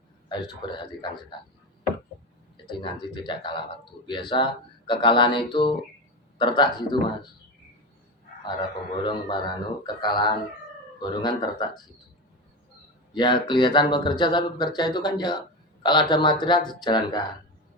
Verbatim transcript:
harus diperhatikan sekali. Jadi nanti tidak kalah waktu. Biasa kekalahan itu tertak situ mas, para pemborong, para nu kekalahan borongan tertak situ. Ya kelihatan bekerja, tapi bekerja itu kan ya kalau ada material dijalankan.